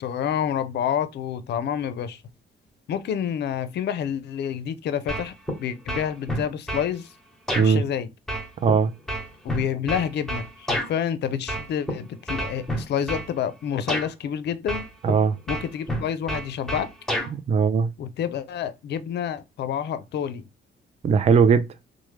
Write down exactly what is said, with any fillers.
صغيرة مربعات وطعمها مبقاش. ممكن آه، في محل جديد كده فاتح بيبيع البيتزا بسلايز في الشيخ امم. زايد، اه. وبيعملها جبنة. حرفيا انت بتشد بت... سلايزات تبقى مثلث كبير جدا. اه. ممكن تجيب سلايز واحد يشبعك، اه. وتبقى جبنة طبعها إيطالي. ده حلو جدا.